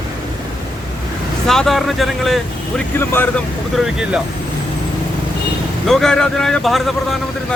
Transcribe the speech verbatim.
സാധാരണ ജനങ്ങളെ ഒരിക്കലും ഭാരതം ഉപദ്രവിക്കില്ല. ലോകാരാധനായ ഭാരത പ്രധാനമന്ത്രി